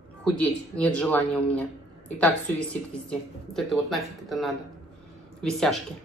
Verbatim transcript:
худеть. Нет желания у меня. И так все висит везде. Вот это вот нафиг это надо. Висяшки.